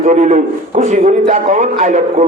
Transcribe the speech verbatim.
করিল খুশি করি তা কোন আই লাভ